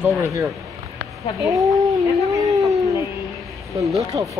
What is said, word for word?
Over here. Have you oh, ever been to a play? But look how far.